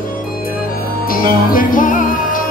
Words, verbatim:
No,